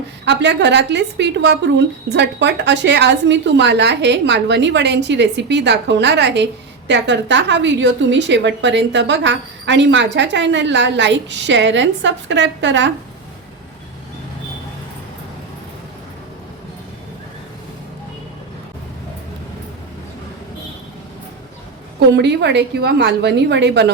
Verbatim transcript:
आपल्या घरातलेच पीठ वापरून झटपट असे आज मी तुम्हाला हे मालवणी वड्यांची रेसिपी दाखवणार आहे। त्याकरता हा व्हिडिओ तुम्ही शेवटपर्यंत बघा आणि माझ्या चॅनलला लाईक, शेअर आणि सबस्क्राइब करा। कोंबडी वडे किंवा मालवणी वडे बनव